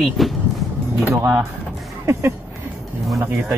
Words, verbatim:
Dito ka. Hindi mo nakita